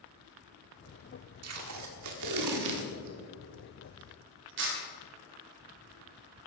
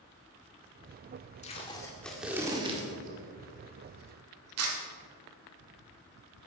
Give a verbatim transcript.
(no speech)